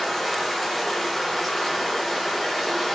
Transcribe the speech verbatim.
(no speech)